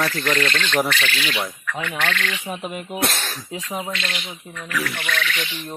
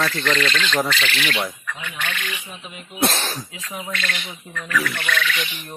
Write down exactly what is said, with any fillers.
माथि गरेर पनि गर्न सकिने भयो हैन। हजुर यसमा तपाईको यसमा पनि तपाईको के भने अब अलिकति यो